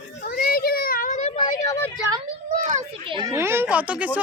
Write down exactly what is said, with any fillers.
কত কিছু